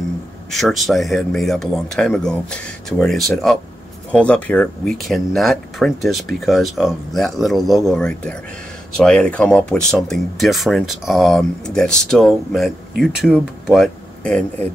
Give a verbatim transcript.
shirts that I had made up a long time ago, to where they said, oh, hold up here, we cannot print this because of that little logo right there. So I had to come up with something different um, that still meant YouTube, but and it